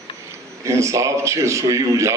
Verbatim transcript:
इंसाफ छे सुई उजाड़